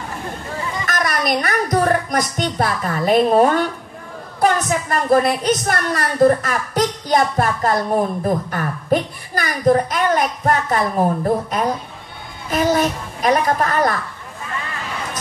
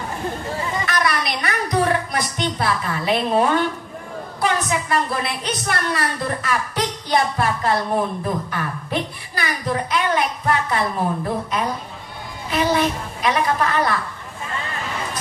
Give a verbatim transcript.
Arane nandur mesti bakal ngun. Konsep nanggone Islam nandur apik ya bakal ngunduh apik, nandur elek bakal ngunduh el elek. Elek apa ala?